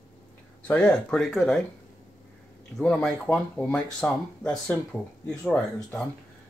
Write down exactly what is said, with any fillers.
So yeah, pretty good, eh? If you want to make one, or make some, that's simple. You're right, it was done.